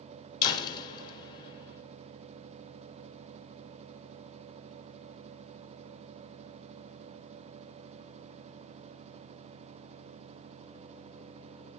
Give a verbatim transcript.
(no speech)